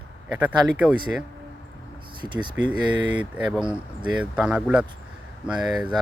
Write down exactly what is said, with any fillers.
একটা তালিকা হয়েছে সিটিএসপি এবং যে থানাগুলা